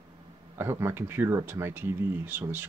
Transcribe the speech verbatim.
I hooked my computer up to my T V so the